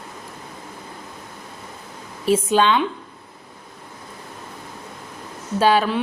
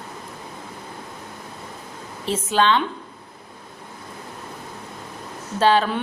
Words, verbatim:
ഇസ്ലാം ധർമ്മ